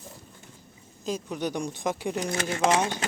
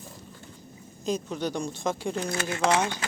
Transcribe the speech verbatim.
Evet, burada da mutfak ürünleri var.